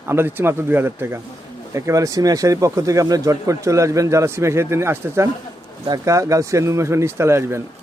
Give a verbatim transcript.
আমরা দিচ্ছি মাত্র দুই হাজার টাকা। একেবারে সিমিয়াশারির পক্ষ থেকে আপনার ঝটপট চলে আসবেন, যারা সিমিয়াশারিতে আসতে চান ঢাকা গাউসিয়া নূর মোহাম্মদ নিচতলায় আসবেন।